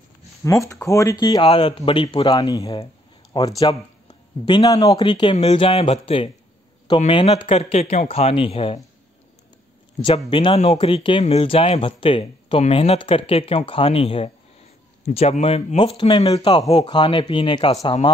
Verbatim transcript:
मुफ्तखोरी की आदत बड़ी पुरानी है और जब बिना नौकरी के मिल जाएं भत्ते तो मेहनत करके क्यों खानी है। जब बिना नौकरी के मिल जाएं भत्ते तो मेहनत करके क्यों खानी है। जब मुफ्त में मिलता हो खाने पीने का सामान